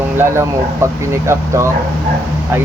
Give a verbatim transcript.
Yung Lalamove, pag pinick up to, ay